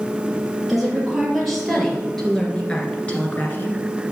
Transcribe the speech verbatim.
Does it require much study to learn the art of telegraphing?